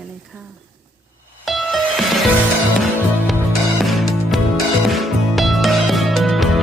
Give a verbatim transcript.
เลยค่ะ